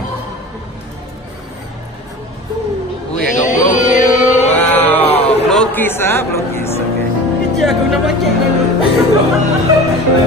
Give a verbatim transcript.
Uy, agak blok. Wow, blokis ah, blokis. Oke. Okay. Jago nama cek dulu.